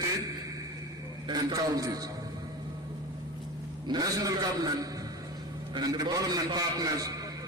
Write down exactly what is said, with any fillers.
and counties. National government and development partners